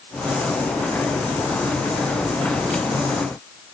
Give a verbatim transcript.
(no speech)